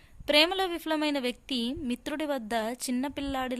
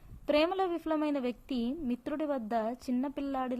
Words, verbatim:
ప్రేమలో విఫలమైన వ్యక్తి మిత్రుడి వద్ద చిన్నపిల్లాడి